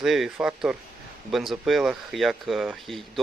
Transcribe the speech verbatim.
Важливий фактор в бензопилах, як